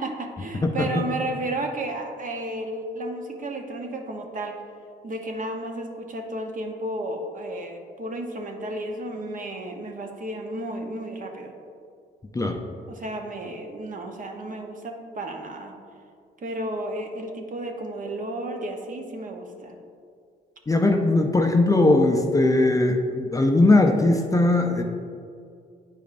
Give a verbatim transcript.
Pero me refiero a que eh, la música electrónica como tal, de que nada más se escucha todo el tiempo eh, puro instrumental y eso me, me fastidia muy, muy rápido. Claro. O sea, me, no, o sea, no me gusta para nada. Pero eh, el tipo de como de Lord y así sí me gusta. Y a ver, por ejemplo, este, alguna artista